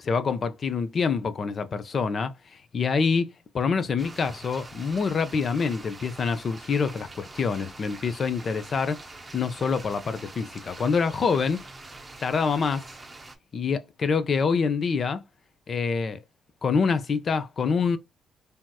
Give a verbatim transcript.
se va a compartir un tiempo con esa persona y ahí, por lo menos en mi caso, muy rápidamente empiezan a surgir otras cuestiones. Me empiezo a interesar no solo por la parte física. Cuando era joven, tardaba más y creo que hoy en día, eh, con una cita, con un